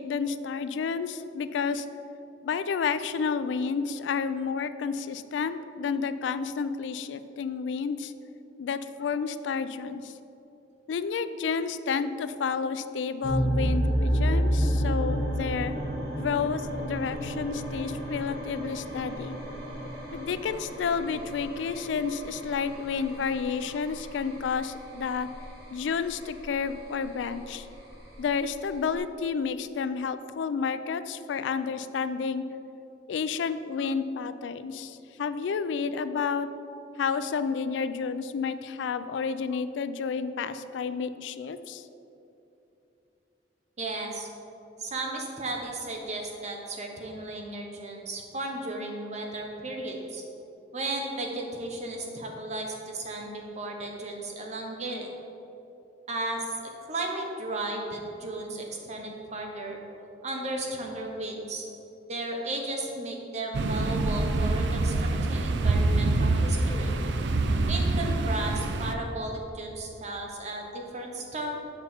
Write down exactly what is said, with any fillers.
than sturgeons because bidirectional winds are more consistent than the constantly shifting winds that form sturgeons. Linear dunes tend to follow stable wind regimes, so their growth direction stays relatively steady. But they can still be tricky since slight wind variations can cause the dunes to curve or branch. Their stability makes them helpful markers for understanding ancient wind patterns. Have you read about how some linear dunes might have originated during past climate shifts? Yes, some studies suggest that certain linear dunes form during weather periods when vegetation stabilized the sun before the dunes elongated. As climate dried, the dunes extended farther under stronger winds. Their edges make them malleable for reconstructing environmental history. In contrast, parabolic dunes tells a different story.